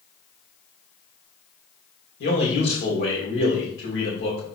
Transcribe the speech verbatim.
The only useful way, really, to read a book